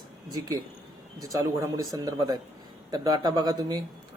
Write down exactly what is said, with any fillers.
जी के जे चालू घडामोडी संदर्भात आहेत. तर डाटा बघा तुम्ही